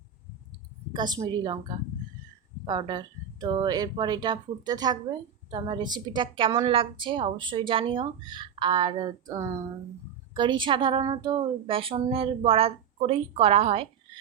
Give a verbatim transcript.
কাশ্মীরি লঙ্কা powder. তো এরপর এটা ফুটতে থাকবে। তো আমার রেসিপিটা কেমন লাগছে অবশ্যই জানিও। আর কারি সাধারণত বেসনের বড়া করেই করা হয়,